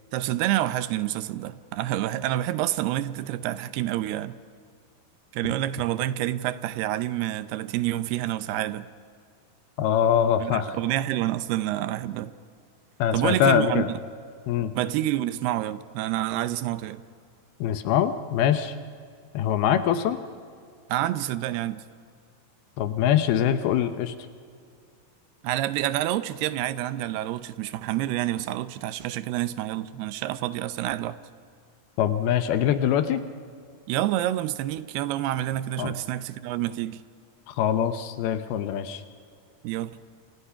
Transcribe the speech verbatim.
طب صدقني انا وحشني المسلسل ده. انا بح- أنا بحب اصلا اغنيه التتر بتاعت حكيم قوي يعني. كان يقول لك رمضان كريم فتح يا عليم، آه، ثلاثين يوم فيها انا وسعاده. اه. اغنيه حلوه، انا اصلا انا بحبها. انا طب بقول لك ايه، سمعتها قبل ما كده. ما امم تيجي ونسمعه يلا، انا انا أنا عايز اسمعه تاني. نسمعه ماشي. هو معاك اصلا؟ آه، عندي صدقني عندي. طب ماشي زي الفل قشطة. على قبل قبل على واتشت يا ابني عادي، أنا عندي على واتشت مش محمله يعني، بس على واتشت على الشاشه كده نسمع يلا، انا الشقه فاضيه اصلا قاعد لوحدي. طب ماشي اجيلك دلوقتي. يلا يلا مستنيك، يلا قوم اعمل لنا كده شويه اه سناكس كده اول ما تيجي. خلاص زي الفل ماشي. يلا.